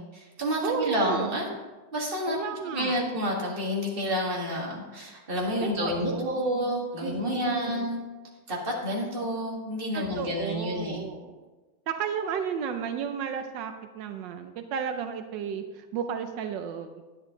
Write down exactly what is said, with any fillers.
Tumatanggi lang, ah, basta naman Mm. kaya't tumatanggi hindi kailangan na, alam mo yun gawin mo 'to, Totoo, gawin mo yan, mm. dapat gan'to, hindi naman gano'n yun, eh. Totoo. Tsaka yung ano naman, yung malasakit naman kung talagang ito'y bukal sa loob.